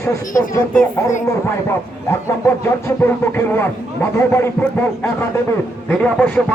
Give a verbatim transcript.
শেষ পর্যন্ত অরণ্যর পাইপ এক নম্বর জার্সি পরিপক্ষের খেলোয়াড় মাধববাড়ি ফুটবল একাডেমি তিনি অবশ্য